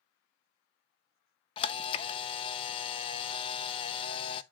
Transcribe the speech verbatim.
(no speech)